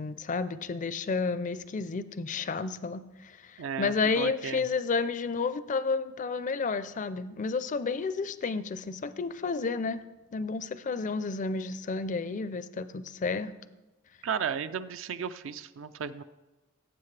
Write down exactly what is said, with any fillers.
sabe? Te deixa meio esquisito, inchado, sei lá. É, Mas sei como é aí que é. fiz exame de novo e tava, tava melhor, sabe? Mas eu sou bem resistente, assim, só que tem que fazer, né? É bom você fazer uns exames de sangue aí, ver se tá tudo certo. Cara, exame de sangue eu fiz, não faz não.